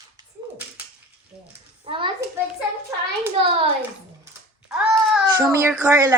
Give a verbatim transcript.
two. Yes. I want to put some triangles. Oh! Show me your car, Elijah.